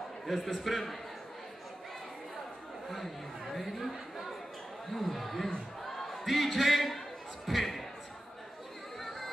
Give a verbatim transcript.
Jesteś prêmio? D J Spin.